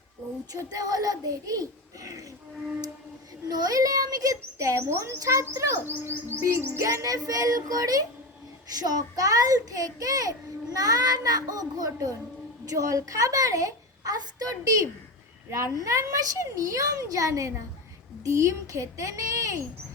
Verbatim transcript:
পৌঁছতে হলো দেরি, নইলে আমি কি তেমন ছাত্র বিজ্ঞানে ফেল করি? সকাল থেকে নানা অঘটন, জল খাবারে আস্ত ডিম, রান্নার মাসি নিয়ম জানে না, ডিম খেতে নেই,